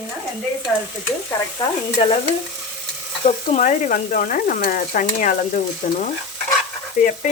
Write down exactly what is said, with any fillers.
வெந்தய சாதத்துக்கு கரெக்டாக இந்த அளவு தொக்கு மாதிரி வந்தோன்னே நம்ம தண்ணி அளந்து ஊற்றணும். இப்போ எப்போ